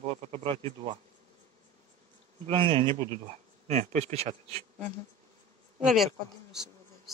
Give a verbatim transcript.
было подобрать и два. Блин, не, не буду два. Не, пусть печатать. Угу. Наверх поднимусь.